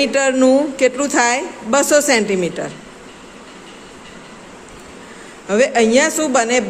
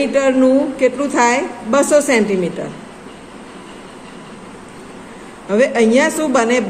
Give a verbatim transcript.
મીટરનું કેટલું થાય બસો સેન્ટીમીટર। હવે અહીંયા શું બને